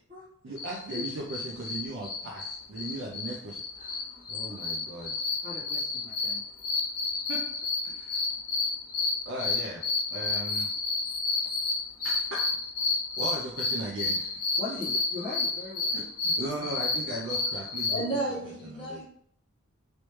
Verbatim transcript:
You asked the initial question because you knew I would pass. Then you knew that the next question. Oh my God. What a question, my friend. Alright, yeah. Um, what was your question again? What is it? You heard it very well. No, no, I think I lost track. Please repeat the question.